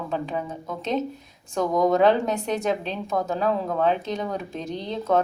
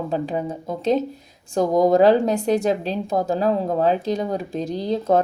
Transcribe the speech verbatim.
பண்ணுறாங்க. Okay, so overall message அப்படின்னு பார்த்தோன்னா, உங்கள் வாழ்க்கையில் ஒரு பெரிய